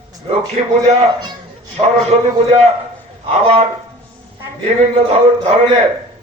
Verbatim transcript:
লক্ষ্মী পূজা, সরস্বতী পূজা, আবার বিভিন্ন ধরনের